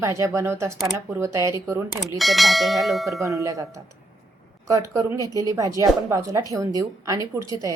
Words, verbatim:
भाज्या बनवत असताना पूर्वतयारी करून ठेवली तर भाज्या ह्या लवकर बनवल्या जातात। कट करून घेतलेली भाजी आपण बाजूला ठेवून देऊ आणि पुढची तयारी